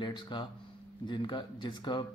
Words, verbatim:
का जिनका जिसका